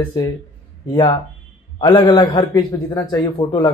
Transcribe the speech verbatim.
से या अलग अलग हर पेज पे जितना चाहिए फोटो लगा